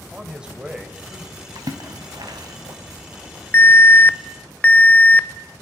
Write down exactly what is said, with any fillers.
On his way.